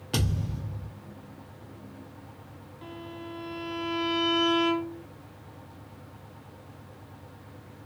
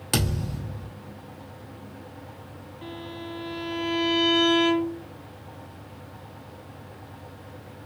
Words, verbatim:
(no speech)